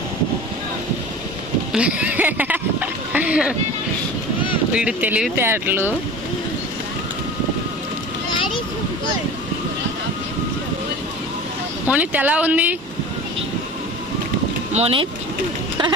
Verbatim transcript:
వీడు తెలివితేటలు. మోనిత్ ఎలా ఉంది మోనిత్?